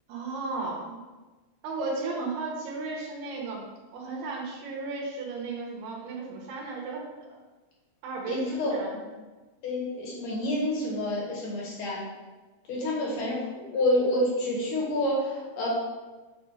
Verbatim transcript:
哦，啊，我其实很好奇瑞士那个，我很想去瑞士的那个什么那个什么山来着，阿尔卑斯山。呃，什么阴什么什么山，就他们反正我我只去过。呃。